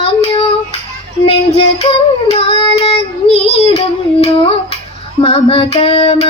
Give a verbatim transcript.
നെഞ്ച കണ്ണാലങ്ങിടുന്നു Mamata